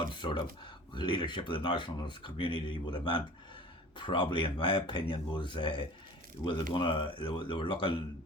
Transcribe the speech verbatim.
sort of leadership of the nationalist community would have meant, probably in my opinion, was uh, were they gonna they were, they were looking